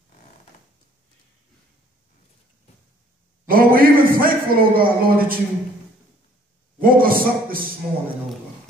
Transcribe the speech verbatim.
Lord, we're even thankful, oh God, Lord, that you woke us up this morning, oh God.